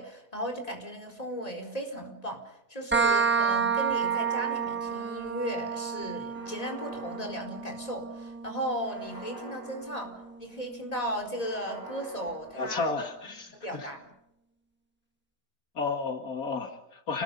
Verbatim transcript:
然后就感觉那个氛围非常的棒，就是可能跟你在家里面听音乐是截然不同的两种感受。然后你可以听到真唱，你可以听到这个歌手他的表达。哦哦哦哦。